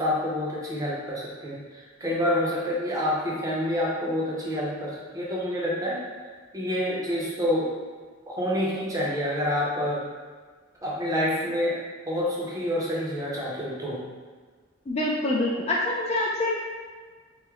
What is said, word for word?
आपको बहुत अच्छी हेल्प कर सकते हैं। कई बार हो सकता है कि आपकी फैमिली आपको बहुत अच्छी हेल्प कर सकती है, तो मुझे लगता है कि ये चीज़ तो होनी ही चाहिए अगर आप अपनी लाइफ में बहुत सुखी और सही जीना चाहते हो तो। बिल्कुल, बिल्कुल। अच्छा मुझे आपसे